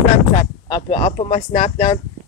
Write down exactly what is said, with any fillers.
Snapchat. I'll put, I'll put my Snap down